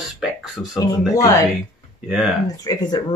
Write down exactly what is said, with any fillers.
specks of something that blood. Could be, yeah. If is it